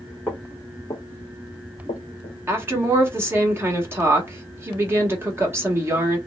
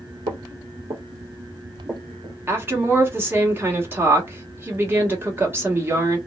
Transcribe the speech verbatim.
After more of the same kind of talk, he began to cook up some yarn